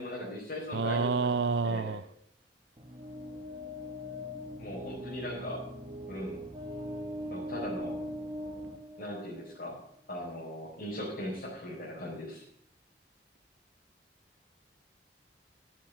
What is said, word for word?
なんか実際その外国人って、もう本当になんか、うん、ただの、なんていうんですか、あの、飲食店スタッフみたいな感じです。